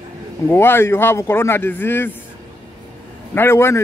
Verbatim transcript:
Why you have corona disease? Not when